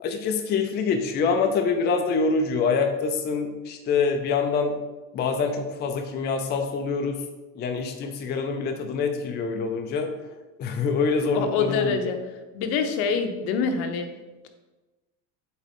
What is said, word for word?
Açıkçası keyifli geçiyor ama tabii biraz da yorucu. Ayaktasın, işte, bir yandan bazen çok fazla kimyasal soluyoruz. Yani içtiğim sigaranın bile tadını etkiliyor öyle olunca. Öyle O o zorluklarım oluyor. derece. Bir de şey değil mi, hani